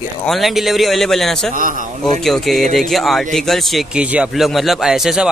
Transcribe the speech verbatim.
Online delivery available है ना sir? हाँ हाँ, ओके ओके, ये देखिए आर्टिकल चेक कीजिए आप लोग, मतलब ऐसे सब